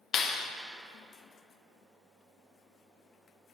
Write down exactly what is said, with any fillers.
(no speech)